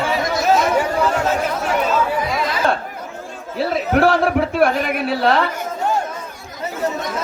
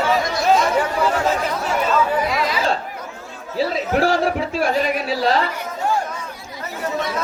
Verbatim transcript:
ಇಲ್ರಿ ಬಿಡು ಅಂದ್ರೆ ಬಿಡ್ತೀವಿ, ಅದರಾಗೇನಿಲ್ಲ.